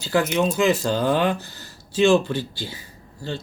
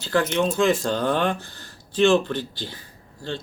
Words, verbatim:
직각 이용소에서 띄워 브릿지를